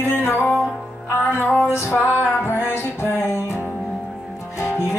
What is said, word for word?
Even though I know this fire brings me pain.